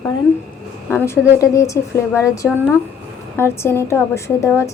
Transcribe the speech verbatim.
পারেন। আমি শুধু এটা দিয়েছি ফ্লেভারের জন্য, আর চিনিটা অবশ্যই দেওয়া